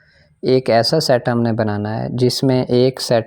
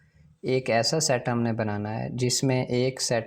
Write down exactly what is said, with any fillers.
एक ऐसा सेट हमने बनाना है जिसमें एक सेट